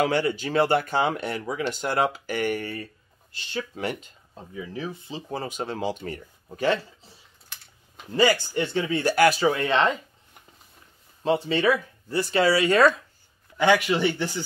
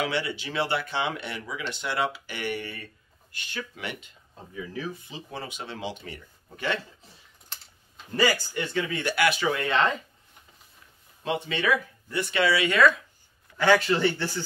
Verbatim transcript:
Med at gmail dot com, and we're going to set up a shipment of your new Fluke one oh seven multimeter. Okay? Next is going to be the Astro A I multimeter. This guy right here. Actually, this is